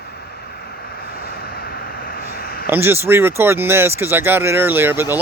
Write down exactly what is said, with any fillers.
I'm just re-recording this because I got it earlier, but the